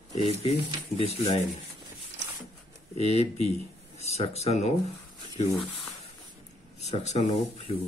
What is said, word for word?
A B, this line A B, suction of fluid, suction of fluid.